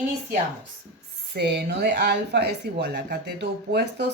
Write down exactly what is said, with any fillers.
Iniciamos. Seno de alfa es igual a cateto opuesto